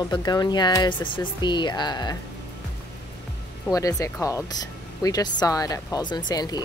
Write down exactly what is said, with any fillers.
Begonias. This is the, uh, what is it called? We just saw it at Paul's and Santee.